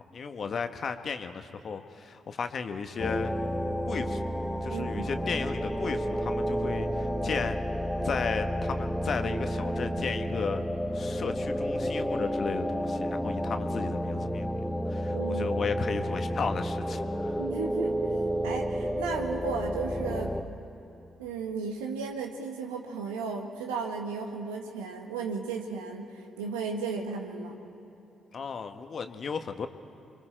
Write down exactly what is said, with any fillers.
因为我在看电影的时候，我发现有一些贵族，就是有一些电影里的贵族，他们就会建在他们在的一个小镇建一个社区中心或者之类的东西，然后以他们自己的名字命名。我觉得我也可以做一样的事情。哎，那如果就是，嗯，你身边的亲戚或朋友知道了你有很多钱，问你借钱，你会借给他们吗？哦，如果你有很多